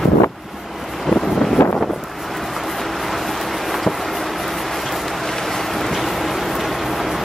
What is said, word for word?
(no speech)